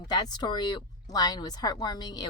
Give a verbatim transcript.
That storyline was heartwarming. It